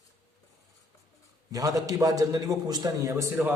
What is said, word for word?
यहां तक की बात जनरली वो पूछता नहीं है, बस सिर्फ